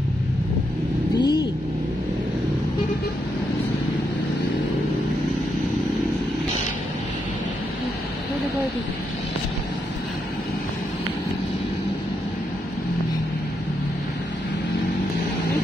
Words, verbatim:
đi. Thôi đi thôi đi.